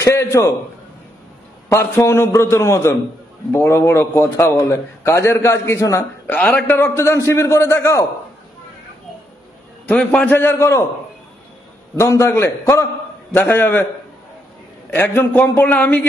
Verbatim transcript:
খেয়েছো পার্থ অনুব্রতর মতন বড় বড় কথা বলে, কাজের কাজ কিছু না। আর একটা রক্তদান শিবির করে দেখাও, তুমি পাঁচ হাজার করো, দম থাকলে করো, দেখা যাবে। একজন কম পড়লে আমি